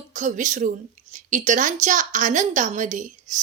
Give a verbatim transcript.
दुःख विसरून इतरांच्या आनंदामध्ये